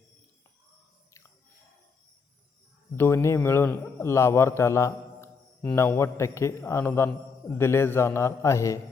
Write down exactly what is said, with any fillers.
दोन्ही मिळून लाभार्थ्याला नव्वद टक्के अनुदान दिले जाणार आहे.